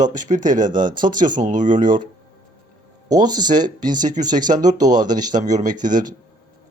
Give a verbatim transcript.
altmış bir T L'den satışa sunulduğu görülüyor. Ons ise bin sekiz yüz seksen dört dolardan işlem görmektedir.